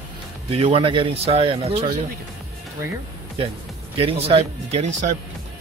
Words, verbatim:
Do you want to get inside and I'll show you? Right here? Yeah. Get inside. Get inside.